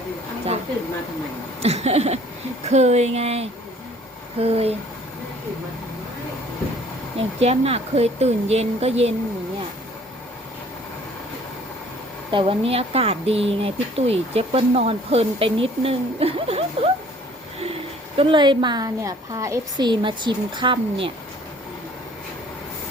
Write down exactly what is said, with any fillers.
จะตื่นมาทำไมเคยไงเคยอย่างแจ้มน่ะเคยตื่นเย็นก็เย็นอย่างเงี้ยแต่วันนี้อากาศดีไงพี่ตุ๋ยเจ๊ก็นอนเพลินไปนิดนึง ก็เลยมาเนี่ยพาเอฟซีมาชิมค่ำเนี่ย